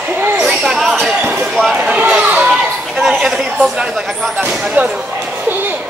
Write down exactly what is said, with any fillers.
Three times out of it, just one, and then he, and then he pulls it out, he's like, I caught that. I got two.